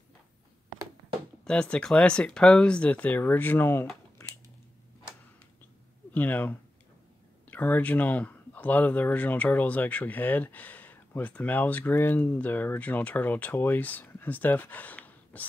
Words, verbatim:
That's the classic pose that the original, you know, original, a lot of the original Turtles actually had, with the mouths grin, the original Turtle toys and stuff.